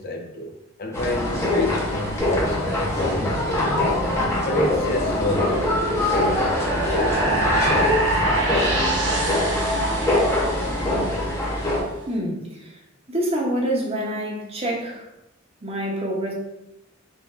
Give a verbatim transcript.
side too. And trying to speak fast and confidently versus slowly Hmm. This hour is when I check my progress